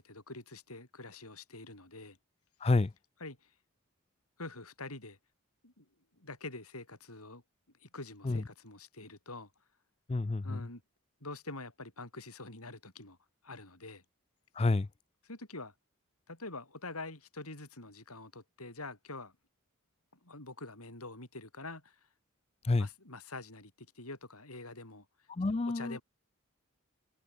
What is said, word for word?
て独立して暮らしをしているので、やっはい。ぱり夫婦ふたりでだけで生活を育児も生うん。活もしていると、うん、うんうん。うん、どうしてもやっぱりパンクしそうになる時もあるので、はい。そういう時は例えばお互い一人ずつの時間を取って、じゃあ今日は僕が面倒を見てるからはい。マッマッサージなり行ってきていいよとか、映画でもあお茶でもあ。